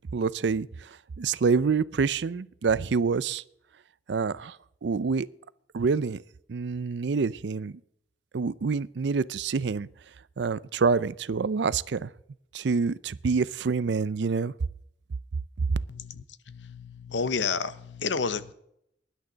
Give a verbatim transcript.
let's say, slavery repression that he was. Uh, we really needed him. We needed to see him uh, driving to Alaska to to be a free man. You know. Oh yeah, it was a